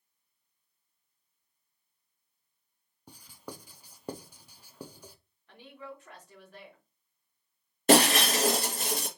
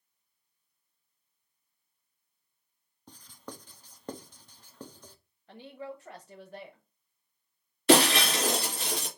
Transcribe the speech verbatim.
A Negro trust, it was there.